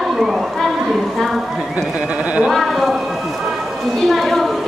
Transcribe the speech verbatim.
三十三、五ワード、一枚を